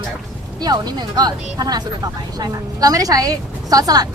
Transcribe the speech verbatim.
เปรี้ยวนิดนึงก็พัฒนาสูตรต่อไปใช่ค่ะเราไม่ได้ใช้ซอสสลัด